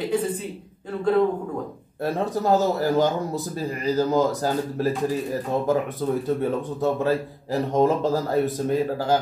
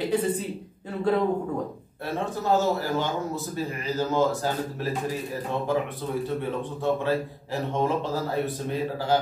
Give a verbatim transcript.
S S C inuu garow ku dhawaad horta maado waarun musabix ciidamo saanad military tababar cusub oo Itoobiya lagu soo tababaray in howlo badan ayuu sameeyay dhaqaaq